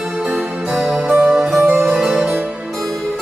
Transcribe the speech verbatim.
(no speech)